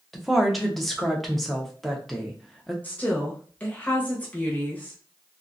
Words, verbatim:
Defarge had described himself that day, but still it has its beauties.